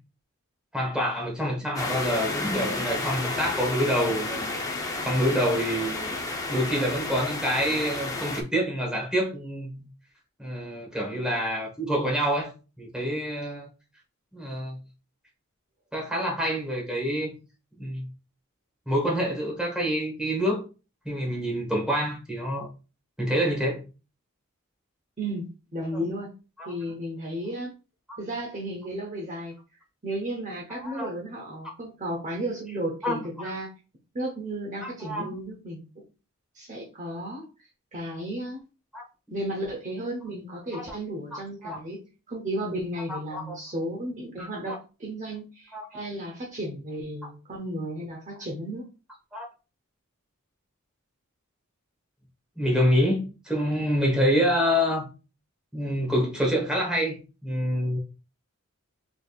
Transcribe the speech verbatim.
hoàn toàn là một trăm phần trăm là bao giờ cũng kiểu như là trong hợp tác có đối đầu, trong đối đầu thì đôi khi là vẫn có những cái không trực tiếp nhưng mà gián tiếp, uh, kiểu như là phụ thuộc vào nhau ấy. Mình thấy uh, khá là hay về cái um, mối quan hệ giữa các cái, cái nước khi mình, mình nhìn tổng quan thì nó mình thấy là như thế. Ừ, đồng ý luôn. Thì mình thấy uh, thực ra tình hình về lâu về dài, nếu như mà các nước lớn họ không có quá nhiều xung đột thì thực ra nước như đang phát triển như nước mình cũng sẽ có cái uh, về mặt lợi thế hơn. Mình có thể tranh thủ ở trong cái không khí hòa bình này để làm một số những cái hoạt động kinh doanh hay là phát triển về con người hay là phát triển đất nước. Mình đồng ý. Chung mình thấy uh, cuộc trò chuyện khá là hay. Um,